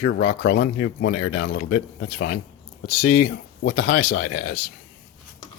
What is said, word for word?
Pure rock crawling. You want to air down a little bit. That's fine. Let's see what the high side has.